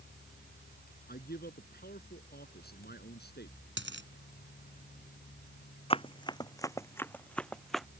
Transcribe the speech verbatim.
I give up a powerful office in my own state.